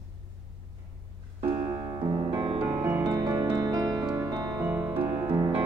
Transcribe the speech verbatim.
(no speech)